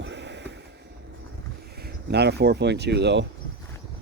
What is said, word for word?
Not a four point two though.